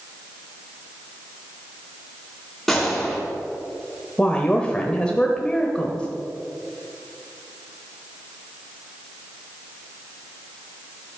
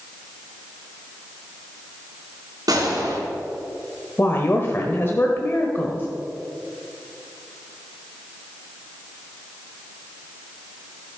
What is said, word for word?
Why, your friend has worked miracles.